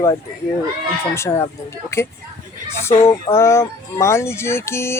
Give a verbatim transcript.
बाद ये इंफॉर्मेशन आप देंगे। ओके, सो मान लीजिए कि